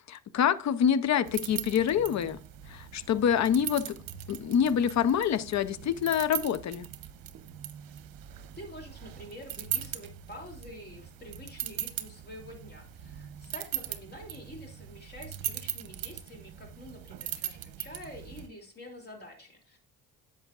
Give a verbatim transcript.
Как внедрять такие перерывы, чтобы они вот не были формальностью, а действительно работали? Ты можешь, например, выписывать паузы в привычный ритм своего дня. Ставь напоминания или совмещай с привычными действиями, как, ну, например, чашка чая или смена задачи.